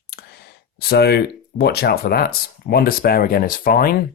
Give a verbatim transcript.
So watch out for that. One to spare again is fine.